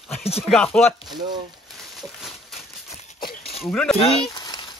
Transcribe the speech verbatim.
Gawat. Halo. Udah nih.